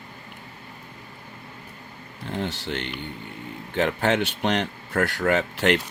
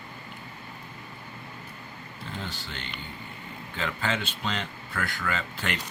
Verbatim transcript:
Let's see. You've got a padded splint, pressure wrap tape